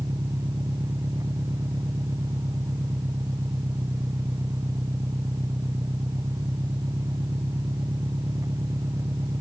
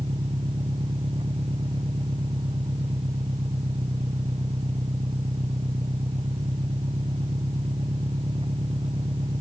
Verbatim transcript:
(no speech)